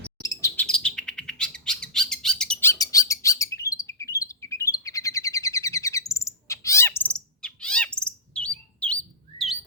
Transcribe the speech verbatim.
(no speech)